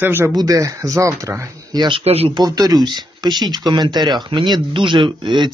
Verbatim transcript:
Це вже буде завтра. Я ж кажу, повторюсь, пишіть в коментарях. Мені дуже